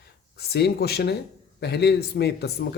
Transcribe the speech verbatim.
same question है, पहले इसमें तस्मका